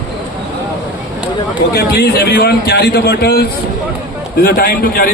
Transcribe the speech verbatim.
Okay, please everyone carry the bottles. This is the time to carry